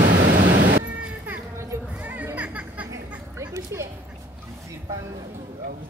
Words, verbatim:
Ada kursi eh?